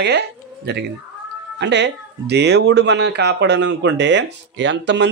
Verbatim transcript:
జరిగింది. అంటే దేవుడు మనం కాపాడాలనుకుంటే ఎంతమంది